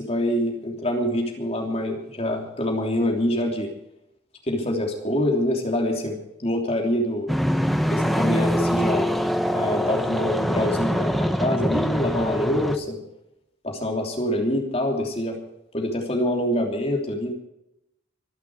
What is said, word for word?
vai entrar num ritmo lá mais, já pela manhã ali, já de, de querer fazer as coisas, né? Sei lá, daí você voltaria do... dessa maneira assim, já a parte do finalzinho da casa, né? Lavar uma louça, passar uma vassoura ali e tal, daí você já pode até fazer um alongamento ali,